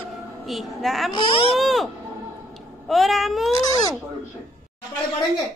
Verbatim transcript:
रामू, ओ रामू पढ़ेंगे।